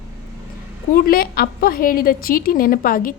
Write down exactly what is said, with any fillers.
ಕೂಡಲೇ ಅಪ್ಪ ಹೇಳಿದ ಚೀಟಿ ನೆನಪಾಗಿ